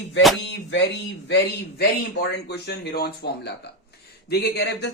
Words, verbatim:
Very very very very important question Heron's formula का। देखिए कह रहे हैं